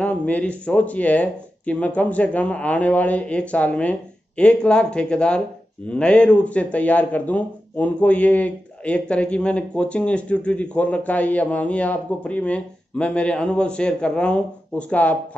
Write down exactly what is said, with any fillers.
मेरी सोच ये है कि मैं कम से कम आने वाले एक साल में एक लाख ठेकेदार नए रूप से तैयार कर दूं। उनको ये एक तरह की मैंने कोचिंग इंस्टीट्यूट खोल रखा है, या मांगिए आपको फ्री में मैं मेरे अनुभव शेयर कर रहा हूं, उसका आप